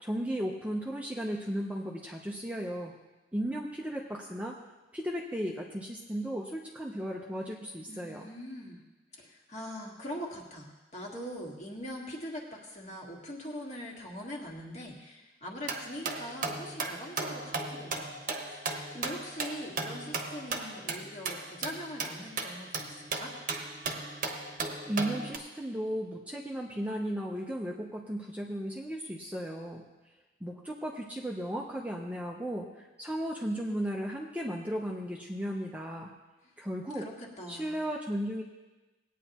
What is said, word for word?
정기 오픈 토론 시간을 두는 방법이 자주 쓰여요. 익명 피드백 박스나 피드백 데이 같은 시스템도 솔직한 대화를 도와줄 수 있어요. 음, 아, 그런 것 같아. 나도 익명 피드백 박스나 오픈 토론을 경험해 봤는데 아무래도 분위기가 훨씬 개방적으로 바뀌더라고. 근데 혹시 이런 시스템이 오히려 부작용을 낳는 경우도 있을까? 익명 시스템도 무책임한 비난이나 의견 왜곡 같은 부작용이 생길 수 있어요. 목적과 규칙을 명확하게 안내하고 상호 존중 문화를 함께 만들어가는 게 중요합니다. 결국 그렇겠다. 신뢰와 존중이